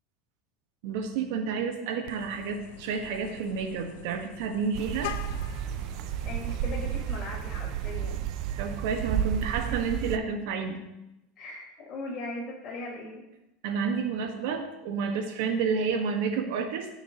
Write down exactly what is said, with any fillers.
بُصّي، كنت عايزة أسألِك على حاجات شوية حاجات في الmakeup تعرفي تساعديني فيها؟ أنتِ كده جيتِ في ملعبي حرفيًا. طب كويس أنا كنت حاسة إن أنتِ اللي هتنفعيني. قولي عايزة تسألي على إيه؟ أنا عندي مناسبة وmy best friend اللي هي my makeup artist